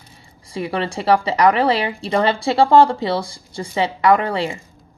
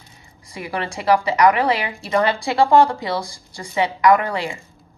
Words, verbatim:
So you're going to take off the outer layer. You don't have to take off all the peels, just that outer layer.